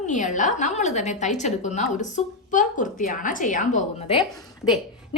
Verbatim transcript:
ഭംഗിയുള്ള നമ്മൾ തന്നെ തയ്ച്ചെടുക്കുന്ന ഒരു സൂപ്പർ കുർത്തിയാണ് ചെയ്യാൻ പോകുന്നത്. ദേ